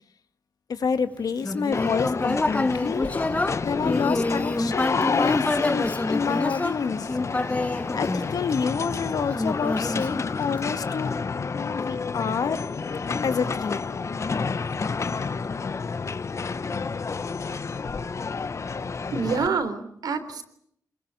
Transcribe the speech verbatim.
If I replace my voice completely, then I lost connection to myself in my audience. I think a new voice is also about saying honest to who we are as a creator. Yeah, apps